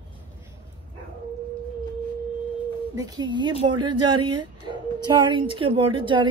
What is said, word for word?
देखिए ये बॉर्डर जा रही है, चार इंच के बॉर्डर जा रही है।